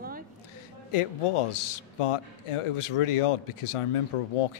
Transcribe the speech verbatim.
It was, but it was really odd because I remember walking